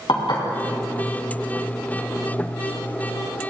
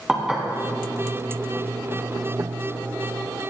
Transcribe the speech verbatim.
(no speech)